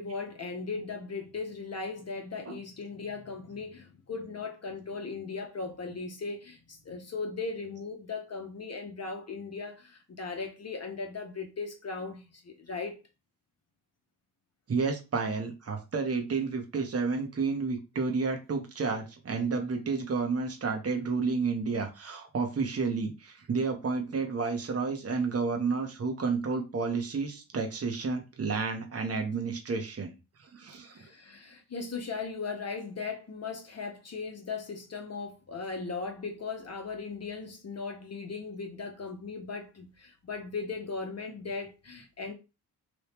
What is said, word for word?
What ended, the British realized that the East India Company could not control India properly. Say, so they removed the company and brought India directly under the British crown, right? Yes, Payal, after eighteen fifty-seven, Queen Victoria took charge and the British government started ruling India officially. They appointed viceroys and governors who controlled policies, taxation, land, and administration. Yes, Tushar, you are right. That must have changed the system of a lot because our Indians not leading with the company, but but with a government that and